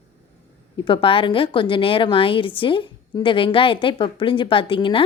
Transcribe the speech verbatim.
இப்போ பாருங்கள் கொஞ்சம் நேரம் ஆயிடுச்சு. இந்த வெங்காயத்தை இப்போ பிழிஞ்சு பார்த்தீங்கன்னா